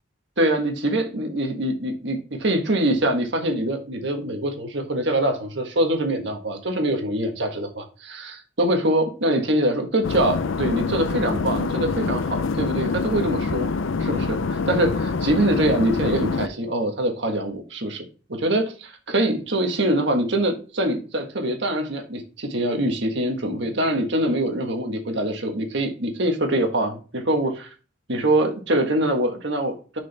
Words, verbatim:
对啊，你即便你你你你你你可以注意一下，你发现你的你的美国同事或者加拿大同事说的都是面谈话，都是没有什么营养价值的话，都会说让你听起来说 good job， 对你做的非常棒，做的非常好，对不对？他都会这么说，是不是？但是即便是这样，你听了也很开心哦，他在夸奖我，是不是？我觉得可以作为新人的话，你真的在你在特别当然时间你提前要预习，提前准备。当然你真的没有任何问题回答的时候，你可以你可以说这些话，你说我，你说这个真的我真的我真。